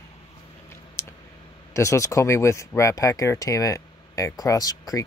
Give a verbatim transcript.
This was Comey with Rat Pack Entertainment at Cross Creek.